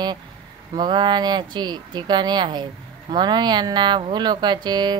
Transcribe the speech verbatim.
बघण्याची ठिकाणे आहेत, म्हणून यांना भूलोकाचे